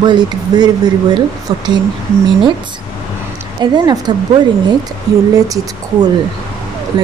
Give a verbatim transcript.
Boil it very very well for ten minutes, and then after boiling it, you let it cool.